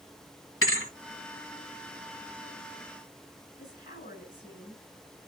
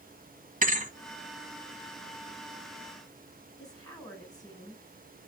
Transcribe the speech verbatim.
This coward, it seemed,